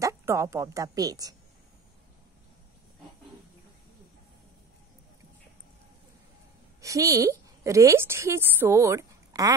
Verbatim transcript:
the top of the page. He raised his sword